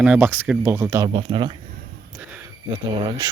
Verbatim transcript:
এখানে বাস্কেটবল খেলতে পারবো আপনারা যত বড়